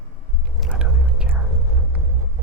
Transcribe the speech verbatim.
I don't even care.